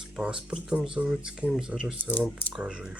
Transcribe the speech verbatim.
з паспортом заводським. Зараз я вам покажу їх.